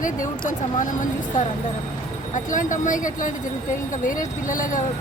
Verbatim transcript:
దేవుడితో సమానమని చూస్తారు అందరం. అట్లాంటి అమ్మాయికి ఎట్లాంటి జరుగుతాయి, ఇంకా వేరే పిల్లల